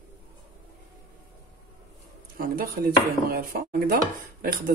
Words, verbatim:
هكذا خليت فيها مغرفه هكذا غيخدم